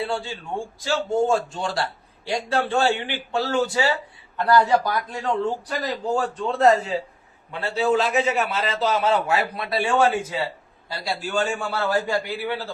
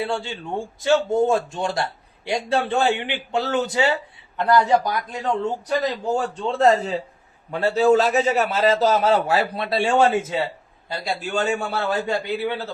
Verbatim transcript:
એનો જે લુક છે બહુ જ જોરદાર, એકદમ જો યુનિક પલ્લુ છે અને આ જે પાટલીનો લુક છે ને એ બહુ જ જોરદાર છે. મને તો એવું લાગે છે કે મારે તો આ મારા વાઈફ માટે લેવાની છે, કારણ કે દિવાળીમાં મારા વાઈફે પહેરી હોય ને તો